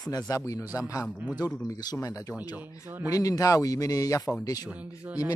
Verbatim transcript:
funa zabwino za mphamvu mudza kututumikisa umayenda choncho muli ndi nthawi imene ya foundation imene